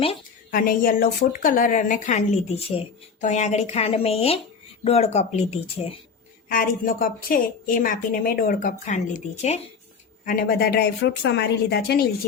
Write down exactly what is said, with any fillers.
મેં અને yellow food colour અને ખાંડ લીધી છે. તો અહીંયા આગળ ખાંડ મેં એ દોઢ કપ લીધી છે. આ રીતનો કપ છે એ માપીને મેં દોઢ કપ ખાંડ લીધી છે. અને બધા ડ્રાયફ્રૂટ્સ અમારી લીધા છે ને ઇલચી